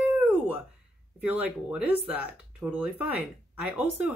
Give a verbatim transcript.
If you're like, what is that? Totally fine. I also